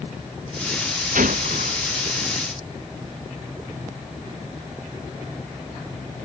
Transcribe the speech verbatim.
(no speech)